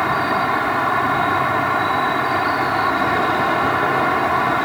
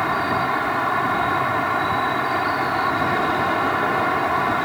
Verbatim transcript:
(no speech)